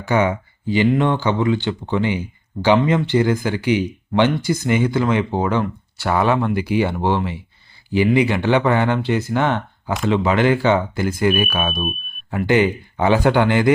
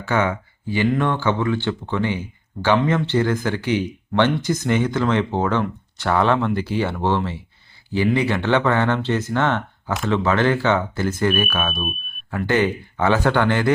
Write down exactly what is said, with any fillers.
ఎన్నో కబుర్లు చెప్పుకొని గమ్యం చేరేసరికి మంచి స్నేహితులమైపోవడం చాలామందికి అనుభవమే. ఎన్ని గంటల ప్రయాణం చేసినా అసలు బడలిక తెలిసేదే కాదు. అంటే అలసట అనేదే